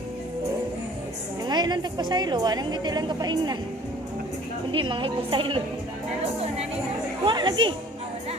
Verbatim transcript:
Ngayon lang tagpasaylo, anong dito lang kapaingnan. Hindi, mga hipasaylo. Wala lagi.